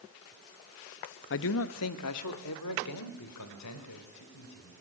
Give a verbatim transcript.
I do not think I shall ever again be contented.